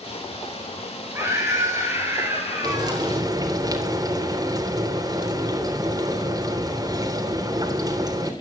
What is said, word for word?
(no speech)